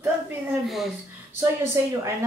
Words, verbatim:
Don't be nervous. So you say you are not